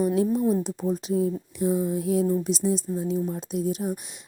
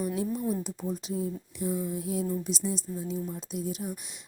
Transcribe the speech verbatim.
ನಿಮ್ಮ ಒಂದು ಪೋಲ್ಟ್ರಿ ಏನು ಬಿಸ್ನೆಸ್ನ ನೀವು ಮಾಡ್ತಾಯಿದ್ದೀರಾ